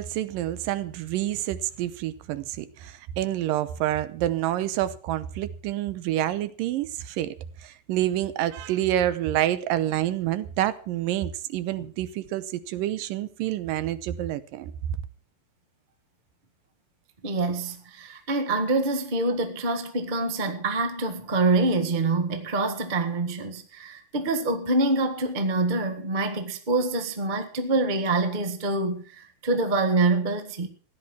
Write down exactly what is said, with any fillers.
signals and resets the frequency. In laughter, the noise of conflicting realities fade, leaving a clear light alignment that makes even difficult situation feel manageable again. Yes. And under this view, the trust becomes an act of courage, you know, across the dimensions. Because opening up to another might expose this multiple realities to, to the vulnerability.